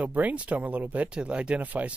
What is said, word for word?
So brainstorm a little bit to identify